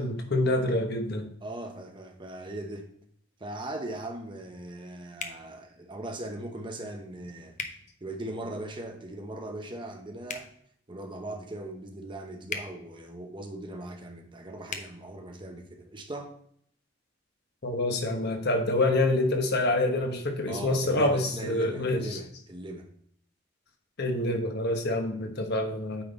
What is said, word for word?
تكون نادرة جدا. اه ف- ف- فهي دي. فعادي يا عم، آه، الامر سهل. ممكن مثلا آه، تبقى تجي لي مره يا باشا، تجي لي مره يا باشا عندنا، ونقعد مع بعض كده، وباذن الله يعني تدوقها و- واظبط الدنيا معاك. يعني انت هجرب حاجه عمرك ما عملتها قبل كده، قشطه. خلاص يا عم، بتاع الدوان يعني اللي انت لسه قايل عليها دي، انا مش فاكر اسمها اه الصراحة اللبن، بس اسمها آه، اللبن، ماشي. اللبن اللبن. اللي خلاص يا عم اتفقنا.